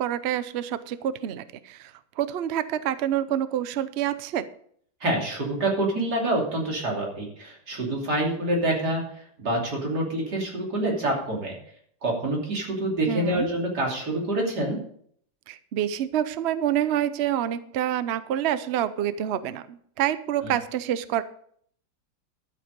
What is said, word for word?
করাটাই আসলে সবচেয়ে কঠিন লাগে। প্রথম ধাক্কা কাটানোর কোনো কৌশল কি আছে? হ্যাঁ, শুরুটা কঠিন লাগা অত্যন্ত স্বাভাবিক। শুধু ফাইল খুলে দেখা বা ছোট নোট লিখে শুরু করলে চাপ কমে। কখনো কি শুধু দেখে হুম। নেওয়ার জন্য কাজ শুরু করেছেন? বেশিরভাগ সময় মনে হয় যে অনেকটা না করলে আসলে অগ্রগতি হবে না। তাই পুরো হুম। কাজটা শেষ কর